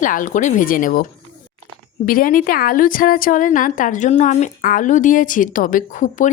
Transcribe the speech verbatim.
লাল করে ভেজে নেব। বিরিয়ানিতে আলু ছাড়া চলে না, তার জন্য আমি আলু দিয়েছি, তবে খুব